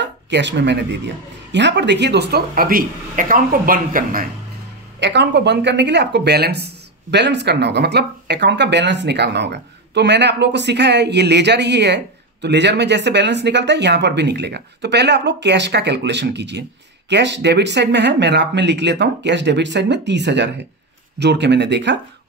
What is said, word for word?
Cash में मैंने दे दिया। यहां पर देखिए दोस्तों, अभी अकाउंट को बंद करना है। अकाउंट को बंद करने के लिए आपको बैलेंस बैलेंस करना होगा, मतलब अकाउंट का बैलेंस निकालना होगा। तो मैंने आप लोगों को सिखाया है, ये लेजर ही है, तो लेजर में जैसे बैलेंस निकलता है यहां पर भी निकलेगा। तो पहले आप लोग कैश का कैलकुलेशन कीजिए। कैश डेबिट साइड में है, मैं रात में लिख लेता हूं। कैश डेबिट साइड में तीस हजार है, जोड़ के मैंने देखा,